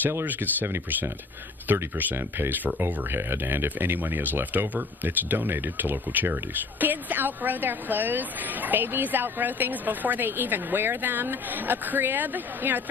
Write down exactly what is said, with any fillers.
Sellers get seventy percent. thirty percent pays for overhead, and if any money is left over, it's donated to local charities. Kids outgrow their clothes. Babies outgrow things before they even wear them. A crib, you know,